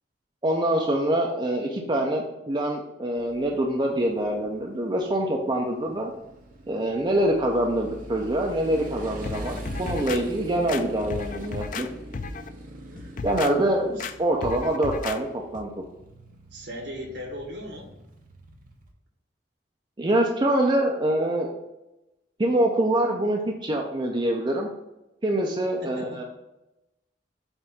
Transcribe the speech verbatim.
Ondan sonra e, iki tane plan e, ne durumda diye değerlendirdi ve son toplantıda da e, neleri kazandırdık çocuğa, neleri kazandıramadık. Bununla ilgili genel bir değerlendirme yaptık. Genelde ortalama dört tane toplantı oldu. Sence yeterli oluyor mu? Ya şöyle, e, kimi okullar bunu hiç yapmıyor diyebilirim. Kimisi e,